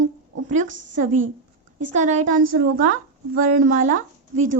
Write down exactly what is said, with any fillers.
उपर्युक्त सभी। इसका राइट आंसर होगा वर्णमाला विधु।